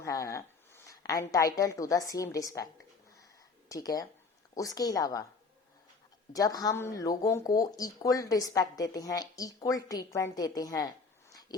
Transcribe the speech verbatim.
हैं entitle to the same respect, ठीक है। उसके अलावा जब हम लोगों को इक्वल रिस्पेक्ट देते हैं, इक्वल ट्रीटमेंट देते हैं,